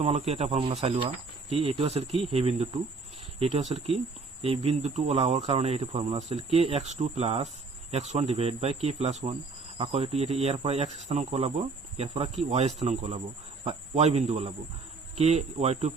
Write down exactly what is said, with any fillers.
তোমালোকে এটা ফর্মুলা চাই লোৱা কি এইটো আছিল কি এই বিন্দুটো এইটো আছিল কি এই বিন্দুটো ওলাবৰ কাৰণে এইটো ফৰ্মুলা আছিল k x two plus x one divided by k plus one আকৌ এইটো এটি ইয়াৰ পৰা x স্থানাঙ্ক ওলাব ইয়াৰ পৰা কি y স্থানাঙ্ক ওলাব বা y বিন্দু ওলাব k y two